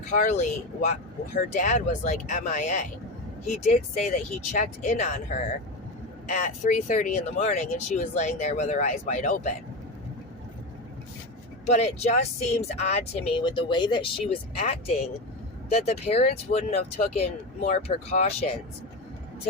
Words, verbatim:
Carly, her dad was like M I A. He did say that he checked in on her at three thirty in the morning and she was laying there with her eyes wide open. But it just seems odd to me with the way that she was acting that the parents wouldn't have taken more precautions to